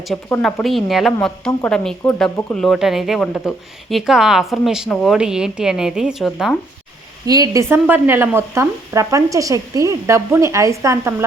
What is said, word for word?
చెప్పుకున్నప్పుడు ఈ నెల మొత్తం కూడా మీకు డబ్బుకు లోటు అనేది ఉండదు. ఇక అఫర్మేషన్ వర్డ్ ఏంటి అనేది చూద్దాం. ఈ డిసెంబర్ నెల మొత్తం ప్రపంచ శక్తి డబ్బుని అయస్కాంతంలా